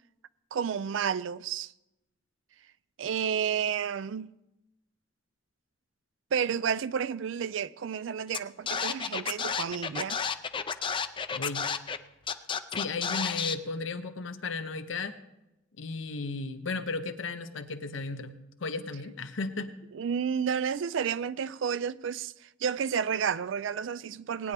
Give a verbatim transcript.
como malos. Em, pero igual si por ejemplo le lle- comienzan a llegar paquetes a gente de su familia. Uy. Sí, ahí sí me pondría un poco más paranoica. Y bueno, pero ¿qué traen los paquetes adentro? ¿Joyas también? Mm, No necesariamente joyas, pues yo que sé, regalos, regalos así súper